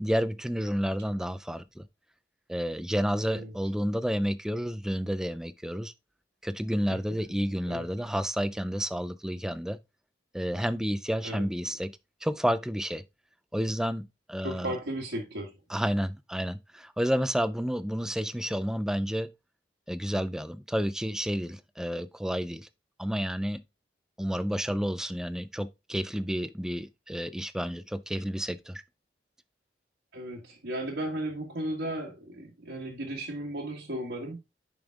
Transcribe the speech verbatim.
Diğer bütün ürünlerden daha farklı. Eee, cenaze olduğunda da yemek yiyoruz, düğünde de yemek yiyoruz. Kötü günlerde de, iyi günlerde de, hastayken de, sağlıklıyken de. Eee, hem bir ihtiyaç hem Evet. bir istek. Çok farklı bir şey. O yüzden, Çok eee farklı bir sektör. Aynen, aynen. O yüzden mesela bunu bunu seçmiş olmam bence, eee, güzel bir adım. Tabii ki şey değil, eee, kolay değil ama yani umarım başarılı olursun. Yani çok keyifli bir bir, eee, iş bence. Çok keyifli bir sektör. Evet, yani, ben, hani, bu konuda, eee, yani, girişimim olursa umarım